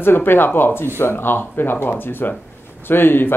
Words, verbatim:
这个贝塔不好计算了哈，贝塔不好计算，所以反。